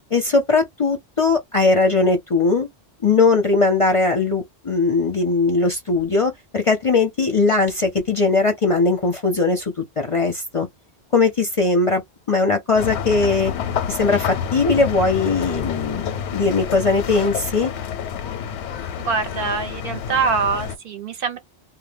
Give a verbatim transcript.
E soprattutto, hai ragione tu, non rimandare a lu mhmm, di lo studio, perché altrimenti l'ansia che ti genera ti manda in confusione su tutto il resto. Come ti sembra? Ma è una cosa che ti sembra fattibile? Vuoi, mhmm, dirmi cosa ne pensi? Guarda, in realtà sì, mi sembra